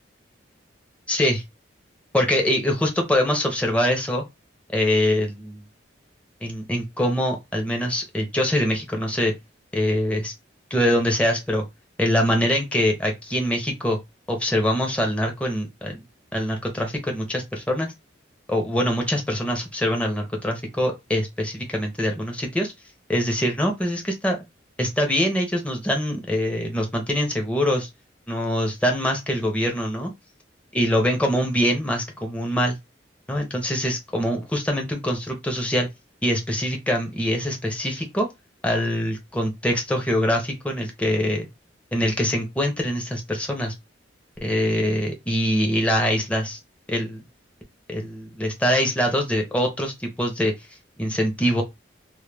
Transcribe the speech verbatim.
Sí, porque y- y justo podemos observar eso eh, en, en cómo, al menos eh, yo soy de México, no sé eh, s- tú de dónde seas, pero en la manera en que aquí en México observamos al narco en, en- al narcotráfico en muchas personas, o bueno, muchas personas observan al narcotráfico específicamente de algunos sitios, es decir, no, pues es que está, está bien, ellos nos dan, eh, nos mantienen seguros, nos dan más que el gobierno, ¿no? Y lo ven como un bien más que como un mal, ¿no? Entonces es como un- justamente un constructo social y específica y es específico al contexto geográfico en el que en el que se encuentren estas personas eh, y la aislas el, el estar aislados de otros tipos de incentivo